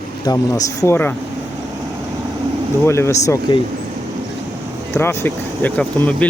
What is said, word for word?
Там у нас фора, доволі високий трафік, як автомобіль